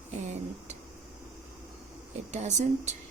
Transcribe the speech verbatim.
and it doesn't